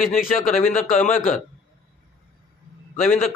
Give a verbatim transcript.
निरीक्षक रवींद्र कळमळकर रवींद्र